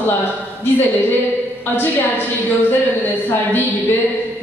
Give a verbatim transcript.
Dizeleri acı gerçeği gözler önüne serdiği gibi